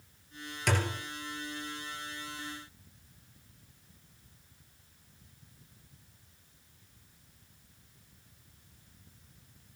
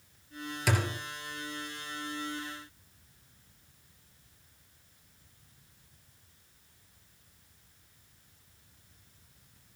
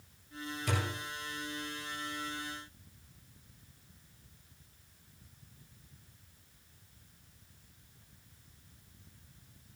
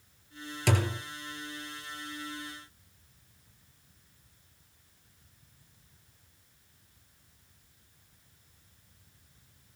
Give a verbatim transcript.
(no speech)